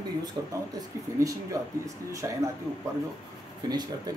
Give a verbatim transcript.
use करता हूँ तो इसकी फिनिशिंग जो आती है, इसकी जो शाइन आती है, ऊपर जो फिनिश करते हैं